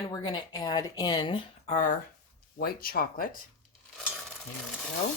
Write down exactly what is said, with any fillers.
And we're going to add in our white chocolate. There we go.